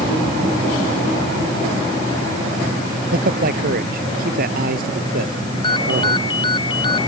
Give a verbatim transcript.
Pick up thy courage. Keep thy eyes to the cliff.